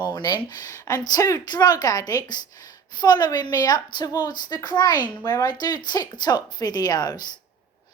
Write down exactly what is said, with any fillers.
morning, and two drug addicts following me up towards the crane where I do TikTok videos.